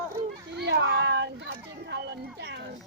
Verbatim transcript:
Siang, hati kalon jang.